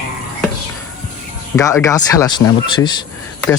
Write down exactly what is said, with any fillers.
গাছ খেলাস না বুঝছিস,